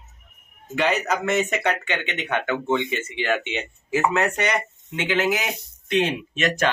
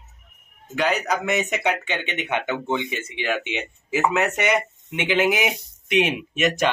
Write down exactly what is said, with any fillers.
Guys अब मैं इसे कट करके दिखाता हूँ गोल कैसे की जाती है। इसमें से निकलेंगे तीन या चार